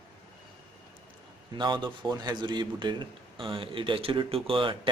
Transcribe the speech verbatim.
Now the phone has rebooted. Uh, it actually took uh,